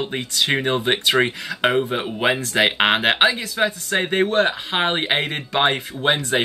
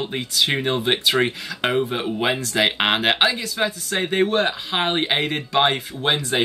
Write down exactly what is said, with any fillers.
the two nil victory over Wednesday, and uh, I think it's fair to say they were highly aided by Wednesday